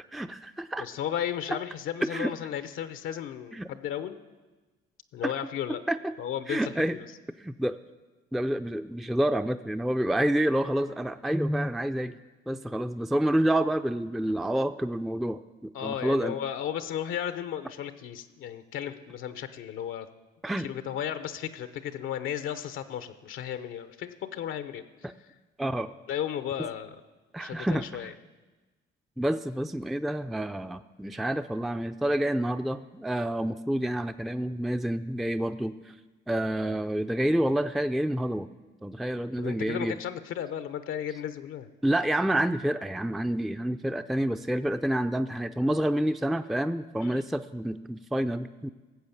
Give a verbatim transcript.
بس هو بقى ايه مش عامل حساب مثلا ان هو مثلا لسه يروح يستاذن من حد الاول ان هو يعرف فيه ولا لا، فهو بينسى الحته دي ايوه. بس. ده ده مش مش مش هزار عامة، يعني هو بيبقى عايز ايه اللي هو خلاص انا ايوه فعلا عايز اجي، بس خلاص، بس هو ملوش دعوه بقى بال... بالعواقب الموضوع. انا اه خلاص يعني هو انا هو بس يروح يعرض الم... مش هقول لك يس... يعني يتكلم مثلا بشكل اللي هو كتير وكده، هو يعرض بس فكره فكره ان هو نازل اصلا الساعه اتناشر مش رايح يعمل ايه، فكره بكره يروح يعمل ايه. اه. لا يوم بس بقى شدوا فيه شويه. بس فاسمه ايه ده، آه مش عارف والله اعمل ايه. طارق جاي النهارده، آه المفروض يعني على كلامه مازن جاي برضو. آه ده جاي لي والله، تخيل جاي لي النهارده برضه. طب تخيل الواد مازن انت جاي كده ما كانش لي. عندك فرقه بقى لما انت يعني جايب الناس دي كلها. لا يا عم انا عندي فرقه، يا عم عندي عندي فرقه تانية، بس هي الفرقه التانية عندها امتحانات، هم اصغر مني بسنه فاهم، فهم لسه في في فاينل.